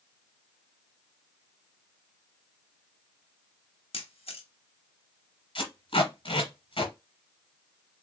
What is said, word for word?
(no speech)